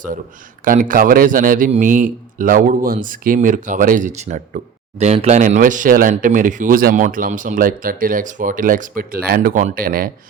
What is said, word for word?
చేస్తారు. కానీ కవరేజ్ అనేది మీ లవ్డ్ వన్స్కి మీరు కవరేజ్ ఇచ్చినట్టు. దేంట్లో అయినా ఇన్వెస్ట్ చేయాలంటే మీరు huge amount lump sum like thirty lakhs forty lakhs పెట్టి ల్యాండ్ కొంటేనే